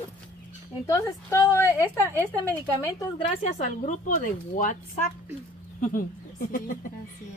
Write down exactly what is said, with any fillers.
Entonces todo esta, este medicamento es gracias al grupo de WhatsApp. Sí, así es.